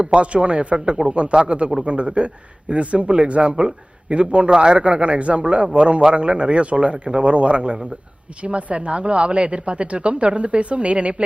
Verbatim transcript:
பாசிட்டிவான எஃபெக்டை கொடுக்கும், தாக்கத்தை கொடுக்கின்றதுக்கு இது சிம்பிள் எக்ஸாம்பிள். இது போன்ற ஆயிரக்கணக்கான எக்ஸாம்பிள வரும் வாரங்களில் நிறைய சொல்ல இருக்கின்ற வரும் வாரங்களில் இருந்து. நிச்சயமா சார், நாங்களும் அவளை எதிர்பார்த்துட்டு இருக்கோம். தொடர்ந்து பேசும் நேர